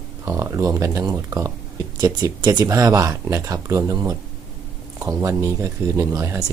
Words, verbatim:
พอรวมกันทั้งหมดก็เจ็ดสิบ เจ็ดสิบห้าบาทนะครับรวมทั้งหมดของวันนี้ก็คือหนึ่งร้อยห้าสิบ